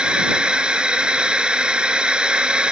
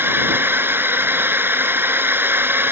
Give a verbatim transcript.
(no speech)